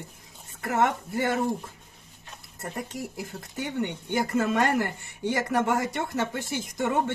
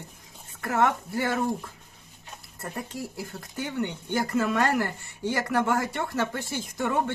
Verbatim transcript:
Скраб для рук. Це такий ефективний, як на мене, і як на багатьох. Напишіть, хто робить.